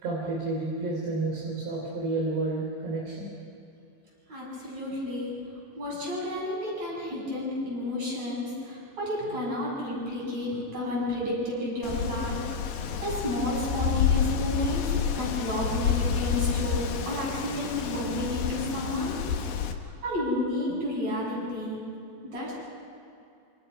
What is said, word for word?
completely replace the nuisance of real world connection. Absolutely. Virtual reality can heighten emotions, but it cannot replicate the unpredictability of life. The small spontaneous moments that love meet in store or accidentally bumping into someone are unique to reality. That's